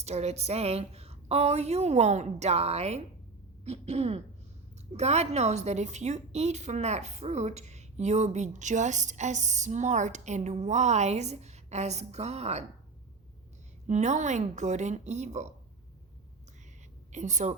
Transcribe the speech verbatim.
started saying, "Oh, you won't die. God knows that if you eat from that fruit, you'll be just as smart and wise as God, knowing good and evil." And so